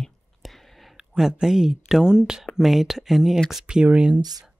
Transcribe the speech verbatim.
where they don't made any experience